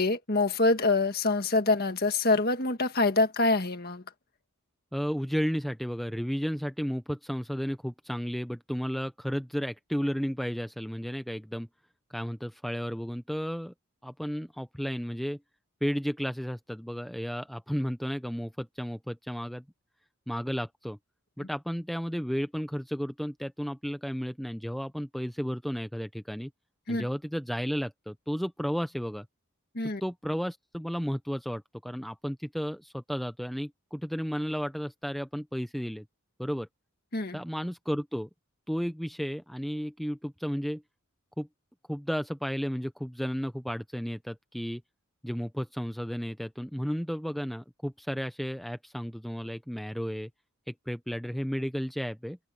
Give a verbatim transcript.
ते मोफत अ, संसाधनाचा सर्वात मोठा फायदा काय आहे मग? अ, उजळणीसाठी बघा, रिव्हिजनसाठी मोफत संसाधने खूप चांगली आहे. बट तुम्हाला खरंच जर ॲक्टिव्ह लर्निंग पाहिजे असेल, म्हणजे नाही का एकदम काय म्हणतात फळ्यावर बघून, तर आपण ऑफलाईन म्हणजे पेड जे क्लासेस असतात बघा, या आपण म्हणतो नाही का मोफतच्या मोफतच्या मागात मागं लागतो. बट आपण त्यामध्ये वेळ पण खर्च करतो आणि त्यातून आपल्याला काही मिळत नाही. जेव्हा आपण पैसे भरतो ना एखाद्या ठिकाणी आणि हं, जेव्हा तिथं जायला लागतं, तो जो प्रवास आहे बघा, तर हं. तो प्रवास मला महत्त्वाचा वाटतो. कारण आपण तिथं स्वतः जातोय आणि कुठेतरी मनाला वाटत असतं, "अरे, आपण पैसे दिलेत." बरोबर? हं. तर माणूस करतो. तो एक विषय आहे आणि एक YouTubeचा म्हणजे खूप खूपदा असं पाहिलंय म्हणजे खूप जणांना खूप अडचणी येतात, की जे मोफत संसाधन आहे त्यातून म्हणून तर बघा ना, खूप सारे असे ॲप्स सांगतो तुम्हाला. एक Marrow आहे, एक प्रेप लॅडर हे मेडिकलचे ॲप आहे.